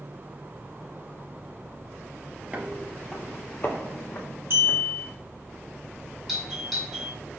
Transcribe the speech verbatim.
(no speech)